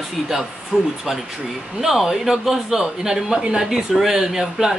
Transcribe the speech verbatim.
seed of fruits on the tree. No, it don't go so. In a, in a this realm, you have plant